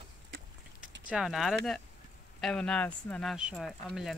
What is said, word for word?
Ćao narode, evo nas na našoj omiljenoj